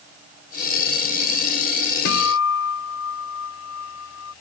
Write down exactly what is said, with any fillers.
(no speech)